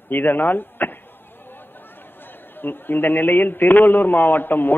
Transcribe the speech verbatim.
இதனால் இந்த நிலையில் திருவள்ளூர் மாவட்டம்